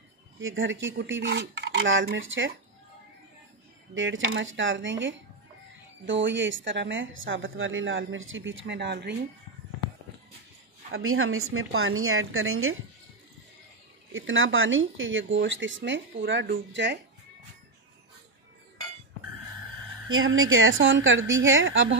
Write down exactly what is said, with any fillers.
ये घर की कुटी हुई लाल मिर्च है, डेढ़ चम्मच डाल देंगे। दो ये इस तरह मैं साबुत वाली लाल मिर्ची बीच में डाल रही हूँ। अभी हम इसमें पानी ऐड करेंगे, इतना पानी कि ये गोश्त इसमें पूरा डूब जाए। ये हमने गैस ऑन कर दी है। अब